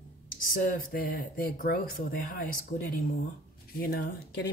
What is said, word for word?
serve their, their growth or their highest good anymore, you know, getting